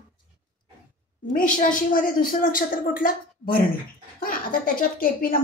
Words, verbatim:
मेष राशीमध्ये दुसरं नक्षत्र कुठलं? भरणी. हां, आता त्याच्यात केपी नंबर